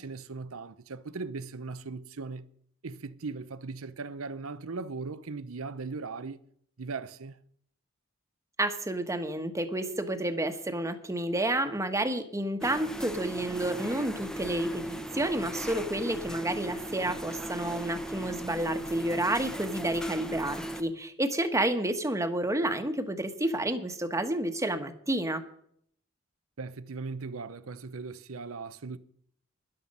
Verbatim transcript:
ce ne sono tanti, cioè potrebbe essere una soluzione effettiva il fatto di cercare magari un altro lavoro che mi dia degli orari diversi? Assolutamente, questo potrebbe essere un'ottima idea, magari intanto togliendo non tutte le ripetizioni, ma solo quelle che magari la sera possano un attimo sballarti gli orari, così da ricalibrarti, e cercare invece un lavoro online che potresti fare in questo caso invece la mattina. Beh, effettivamente guarda, questo credo sia la solu